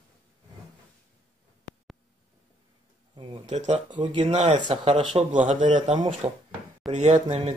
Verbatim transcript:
Вот. Это выгинается хорошо благодаря тому, что приятный